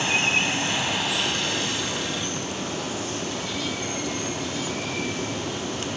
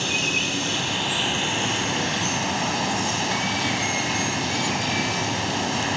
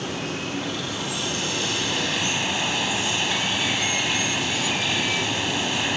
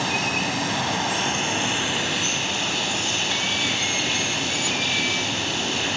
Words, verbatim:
(no speech)